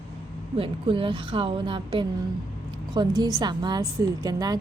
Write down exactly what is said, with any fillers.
เหมือนคุณและเขานะเป็นคนที่สามารถสื่อกันได้